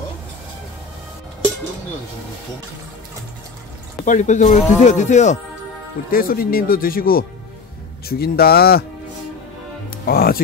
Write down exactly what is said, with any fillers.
빨리 빨리 빨리 드세요 드세요. 우리 떼소리님도 드시고. 죽인다. 아,